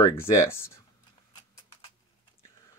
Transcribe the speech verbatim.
exist.